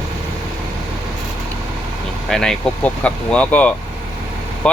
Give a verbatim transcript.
นี่ภายในครบๆครับหัวก็